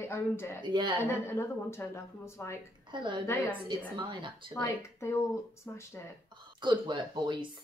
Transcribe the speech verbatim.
they owned it. Yeah. And then another one turned up and was like, hello, they no, it's, owned it's it. mine actually. Like, they all smashed it. Good work, boys.